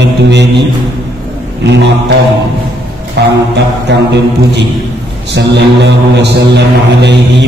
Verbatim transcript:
duweni maqam pangkat kang puji sallallahu alaihi